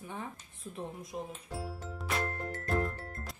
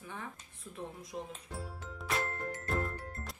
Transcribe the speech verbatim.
su dolmuş olur.